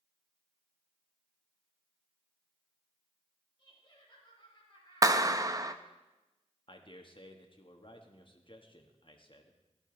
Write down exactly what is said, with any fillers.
I dare say that you are right in your suggestion, I said.